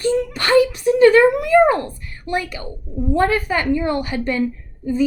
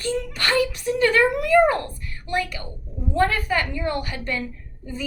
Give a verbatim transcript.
fucking pipes into their murals. Like, what if that mural had been